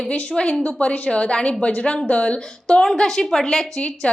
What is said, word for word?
विश्व हिंदू परिषद आणि बजरंग दल तोंडघशी पडल्याची चर्चा